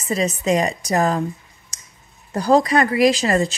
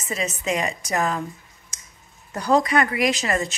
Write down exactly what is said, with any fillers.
Exodus that um, the whole congregation of the